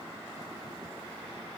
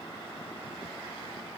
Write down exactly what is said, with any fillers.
(no speech)